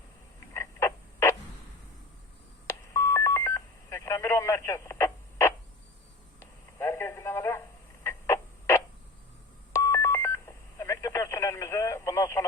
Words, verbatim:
seksen bir on merkez. Merkez dinlemede. Emekli personelimize bundan sonra